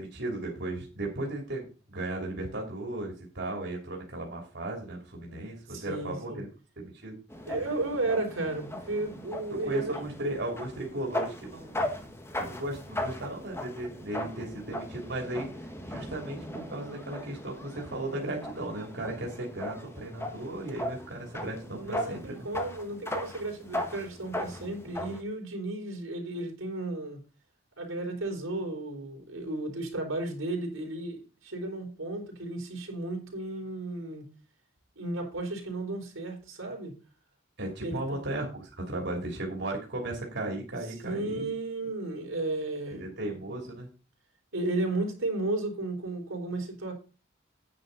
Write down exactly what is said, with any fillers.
Sentido depois, depois dele ter ganhado a Libertadores e tal, aí entrou naquela má fase, né, no Fluminense. Você era a Sim, favor dele sim. ser demitido? É, eu, eu era, cara, porque Eu o- conheço ele. alguns, tri, alguns tricolores que não gost- não gostaram né, de- de- dele ter sido demitido, mas aí justamente por causa daquela questão que você falou da gratidão, né? O cara quer ser grato ao treinador e aí vai ficar nessa gratidão Não pra tem sempre, né? como, não tem como ser gratidão, gratidão pra sempre. E, e o Diniz, ele, ele tem um. A galera até zoa o, o- os trabalhos dele, ele chega num ponto que ele insiste muito em, em apostas que não dão certo, sabe? É tipo Ele uma tá. montanha russa no trabalho dele. Chega uma hora que começa a cair, cair, cair. Sim, Ele é, é teimoso, né? ele ele é muito teimoso com, com, com algumas situações.